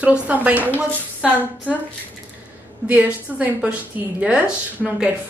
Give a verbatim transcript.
Trouxe também um adoçante destes em pastilhas, não quero